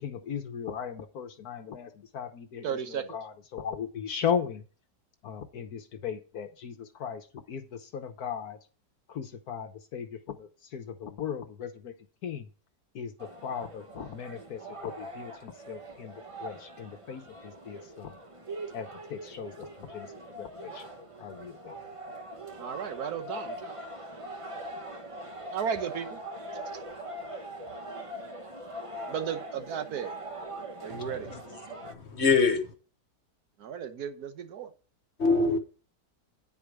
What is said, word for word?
King of Israel, I am the first and I am the last, and beside me there is no God. And so I will be showing um, in this debate that Jesus Christ, who is the Son of God, crucified, the Savior for the sins of the world, the resurrected King, is the Father who manifested or revealed himself in the flesh, in the face of his dear Son, as the text shows us from Genesis to Revelation. I'll read that. All right, right on down, John. All right, good people. Brother Agape, are you ready? Yeah. All right, let's get let's get going.